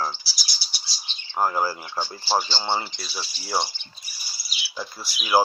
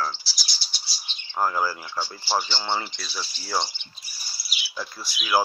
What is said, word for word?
Ó, galerinha, acabei de fazer uma limpeza aqui, ó. Tá aqui os filhotes